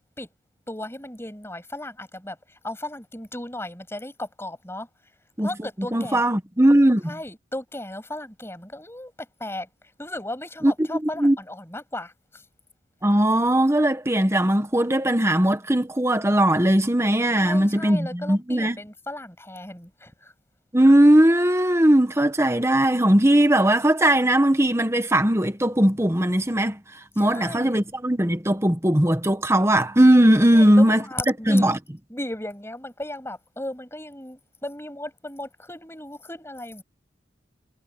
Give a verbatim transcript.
ปิดตัวให้มันเย็นหน่อยฝรั่งอาจจะแบบเอาฝรั่งกิมจูหน่อยมันจะได้กรอบๆเนาะเพราะเกิดตัวแก่ใช่ตัวแก่แล้วฝรั่งแก่มันก็แปลกๆรู้สึกว่าไม่ชอบชอบฝรั่งอ่อนๆมากกว่าอ๋อก็เลยเปลี่ยนจากมังคุดได้ปัญหามดขึ้นขั้วตลอดเลยใช่ไหมอ่ะใช่ใช่มันจะเป็นอย่างแล้วก็ต้องเปนั้นใช่ไหม ลี่ยนเป็นฝรั่งแทนอืมเข้าใจได้ของพี่แบบว่าเข้าใจนะบางทีมันไปฝังอยู่ไอ้ตัวปุ่มๆมันนะใช่ไหมมดใช่อ่ะเขาจะไปซ่อนอยู่ในตัวปุ่มๆหัวโจ๊กเขาอ่ะอืมอืใช่มแล้วเวลามาจะเจอบีบบ่อยบีบอย่างเงี้ยมันก็ยังแบบเออมันก็ยังมันมีมดมันมดขึ้นไม่รู้ขึ้นอะไร